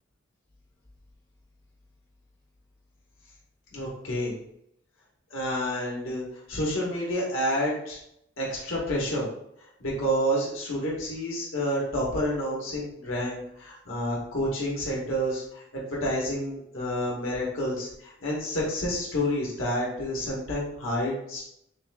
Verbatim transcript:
Okay. And uh, social media adds extra pressure because student sees uh, topper announcing rank, uh, coaching centers, advertising uh, miracles, and success stories that uh, sometimes hides